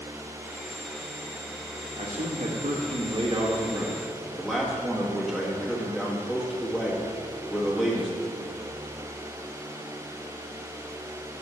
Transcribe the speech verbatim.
I soon had thirteen laid out on the earth, the last one of which I had driven down close to the wagon where the ladies